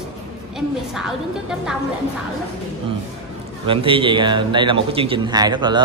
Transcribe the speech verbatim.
Em bị sợ đứng trước đám đông là em sợ lắm. Ừ. Rồi em thi gì đây là một cái chương trình hài rất là lớn.